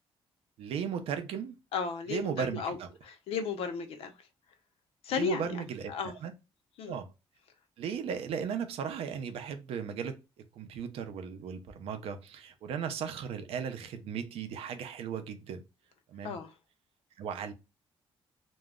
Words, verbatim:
ليه مترجم، آه، ليه ليه مترجم مبرمج أو ب الأول؟ ليه مبرمج الأول؟ ليه سريعًا مبرمج يعني، الأ آه، لأ إمم. آه، ليه؟ ل لإن أنا بصراحة يعني باحب مجال ال الكمبيوتر وال والبرمجة، وإن أنا أسخّر الآلة لخدمتي دي حاجة حلوة جدًا، تمام؟ آه. وعل